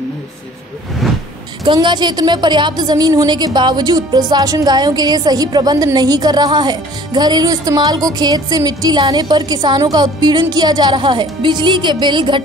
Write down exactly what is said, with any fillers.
गंगा क्षेत्र में पर्याप्त जमीन होने के बावजूद प्रशासन गायों के लिए सही प्रबंध नहीं कर रहा है। घरेलू इस्तेमाल को खेत से मिट्टी लाने पर किसानों का उत्पीड़न किया जा रहा है। बिजली के बिल घट